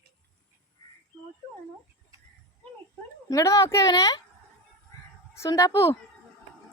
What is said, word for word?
ഇങ്ങോട്ട് നോക്കിയവനെ സുണ്ടാപ്പൂ.